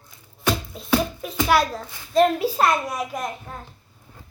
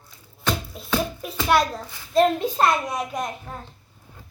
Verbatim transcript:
Gitmiş gitmiş kaydı. Durun bir saniye arkadaşlar.